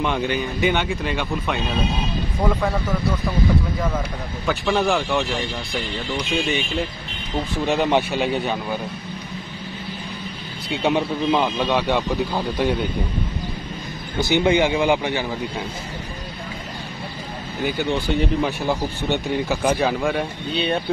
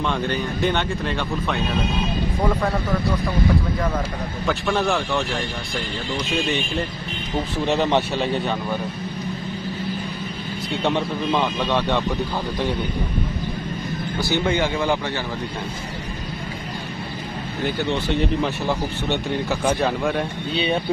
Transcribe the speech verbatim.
मांग रहे हैं, देना कितने का फुल फाइनल है? फुल फाइनल तो दोस्तों को पचपन हजार का पचपन हजार का हो जाएगा। सही है दोस्तों, ये देख ले खूबसूरत है माशाल्लाह ये जानवर है। इसकी कमर पे भी मार लगा के आपको दिखा देता है। ये देखें वसीम भाई आगे वाला अपना जानवर दिखाएं। देखिए दोस्तों ये भी माशाल्लाह खूबसूरत तरीन का जानवर है। ये है